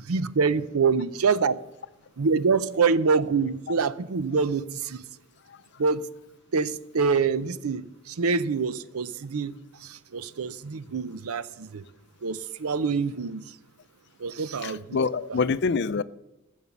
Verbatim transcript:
did very poorly. It's just that we were just scoring more goals so that people would not notice it. But this, um, this thing, Schmeichel was conceding was conceding goals last season. Was swallowing goals. Was not our not But our but the thing is that